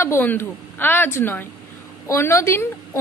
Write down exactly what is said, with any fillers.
বন্ধু, আজ নয়, অন্যদিন